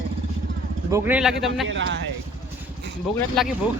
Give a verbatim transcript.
ભૂખ નહીં લાગી તમને? ભૂખ નથી લાગી? ભૂખ